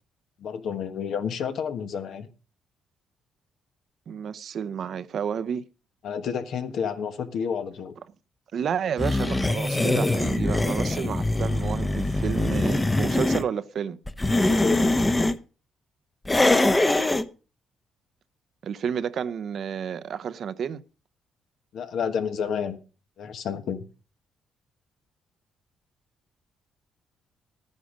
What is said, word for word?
برضه من مش يعتبر من زمان. مثل مع هيفاء وهبي. انا اديتك هنت، يعني المفروض تجيبه على طول. لا يا باشا، ده خلاص كده احنا هنجيب. انا بمثل مع افلام وهبي في فيلم. في مسلسل ولا في فيلم؟ الفيلم ده كان آه، اخر سنتين. لا لا، ده من زمان، ده آخر سنتين.